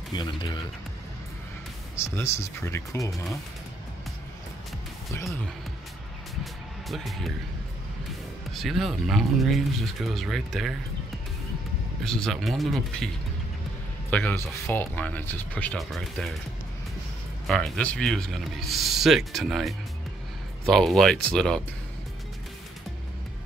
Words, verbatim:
you're gonna do it. So this is pretty cool, huh? Look at the, look at here. See how the mountain range just goes right there? This is that one little peak. It's like there's a fault line that's just pushed up right there. All right, this view is gonna be sick tonight with all the lights lit up.